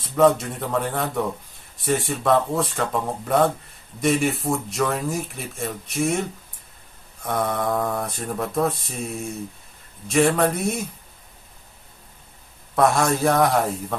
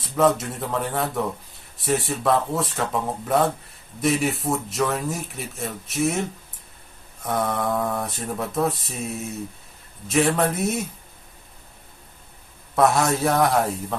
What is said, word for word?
Vlog, Junito Marinado, Cecil Bacus, Kapangok Vlog, Daily Food Journey, Clip El Chill, uh, sino ba to? Si Gemma Lee, Pahayahay.